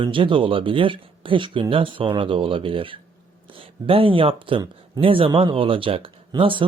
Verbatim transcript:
önce de olabilir, beş günden sonra da olabilir. Ben yaptım. Ne zaman olacak? Nasıl